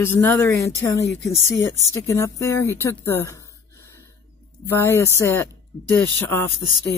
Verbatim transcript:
There's another antenna, you can see it sticking up there. He took the Viasat dish off the stand.